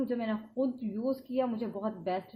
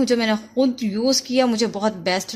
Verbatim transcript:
जो मैंने खुद यूज़ किया मुझे बहुत बेस्ट